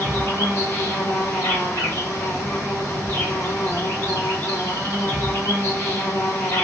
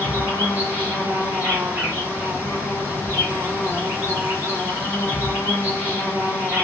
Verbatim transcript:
(no speech)